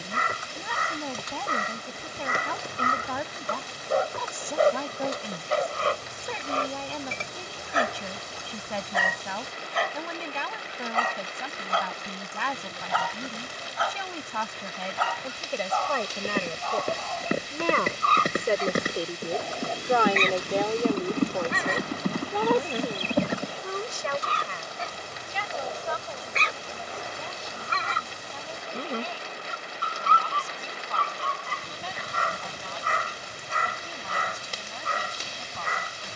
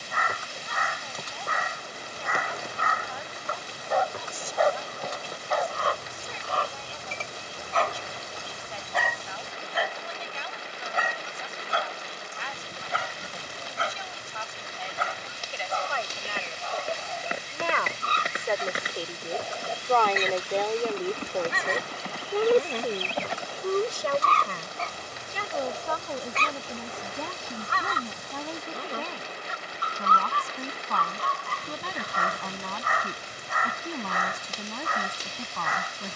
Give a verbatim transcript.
Not to know better than to put their house in the garden bed. That's just like Bo-Peep. Certainly I am a pretty creature, she said to herself, and when the gallant girl said something about being dazzled by her beauty, she only tossed her head and took it as quite a matter of course. "Now," said Miss Katy-Did, drawing an azalea leaf towards her, "let us see, who shall we have?" "Jack Aristotle is one of the most dashing, brilliant fellows in the day." From Rock Spring Farm to a better place on Knob Creek, a few miles to the northeast of the farm, was